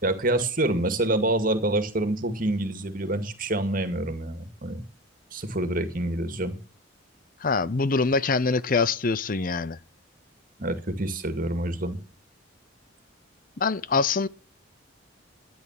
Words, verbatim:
Ya kıyaslıyorum. Mesela bazı arkadaşlarım çok iyi İngilizce biliyor. Ben hiçbir şey anlayamıyorum yani. Hani sıfır direkt İngilizcem. Ha, bu durumda kendini kıyaslıyorsun yani. Evet, kötü hissediyorum o yüzden. Ben aslında